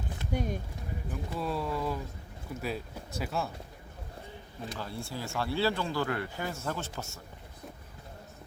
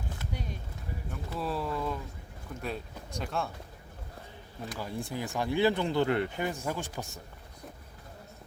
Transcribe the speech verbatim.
네. 영국 근데 제가 뭔가 인생에서 한 일 년 정도를 해외에서 살고 싶었어요.